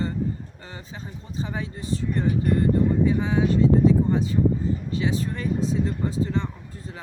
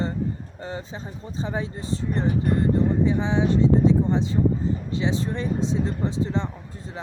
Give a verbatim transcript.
euh, faire un gros travail dessus euh, de, de repérage et de décoration. J'ai assuré ces deux postes-là en plus de la